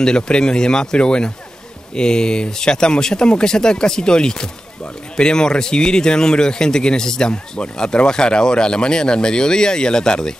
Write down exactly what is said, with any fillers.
de los premios y demás, pero bueno, eh, ya estamos, ya estamos, ya está casi todo listo. Bueno. Esperemos recibir y tener el número de gente que necesitamos. Bueno, a trabajar ahora a la mañana, al mediodía y a la tarde.